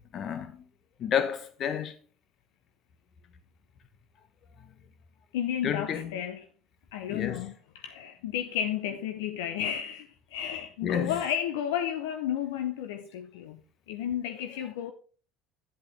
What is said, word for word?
Uh, ducks there, Indian don't ducks you? there. I don't Yes, know. They can definitely try. Goa, yes. in Goa, you have no one to restrict you. Even like if you go